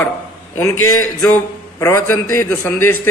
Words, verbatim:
उनके जो प्रवचन थे, जो संदेश थे,